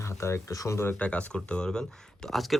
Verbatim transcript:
তার একটা সুন্দর একটা কাজ করতে পারবেন। তো আজকের